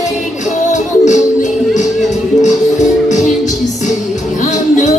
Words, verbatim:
(no speech)